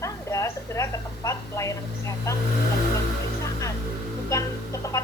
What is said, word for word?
Anda segera ke tempat pelayanan kesehatan untuk melakukan pemeriksaan, bukan ke tempat